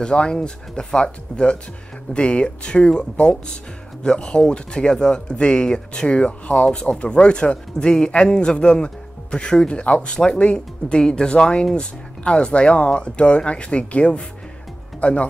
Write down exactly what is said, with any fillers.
designs, the fact that the two bolts that hold together the two halves of the rotor, the ends of them protruded out slightly. The designs as they are don't actually give enough